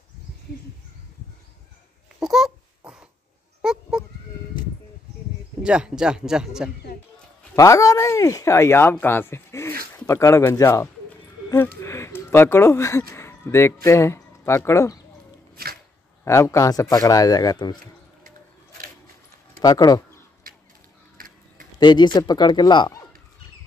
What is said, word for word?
जा जा जा जा भागो रे। आई आप कहाँ से? पकड़ो गंजा आप, पकड़ो, देखते हैं, पकड़ो। अब कहाँ से पकड़ाया जाएगा तुमसे? पकड़ो, तेजी से पकड़ के लाओ।